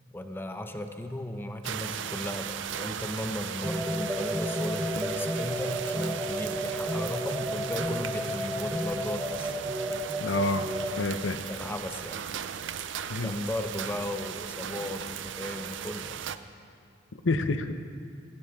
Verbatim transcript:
ولا عشرة كيلو ومعاك الناس دي كلها بقى وانت مدمر الدنيا وانت بس هو اللي بتكون ماسك انت ودي بيحقق رقم والباقي كله بيحمي بودي جاردات بس. اه فاهم فاهم. كان عبث يعني. كان ضرب بقى وإصابات وشتايم وكله.